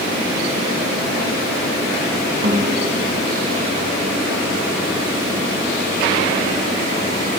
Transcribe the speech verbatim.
(no speech)